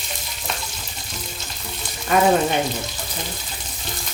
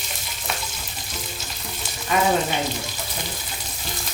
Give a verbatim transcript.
அரை வெங்காயம் போடும்.